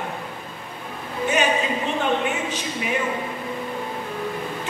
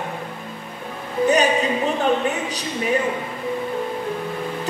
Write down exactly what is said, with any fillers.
Terra que manda leite e mel.